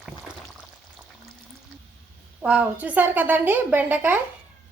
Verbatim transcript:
wow, చూసారు కదండి బెండకాయ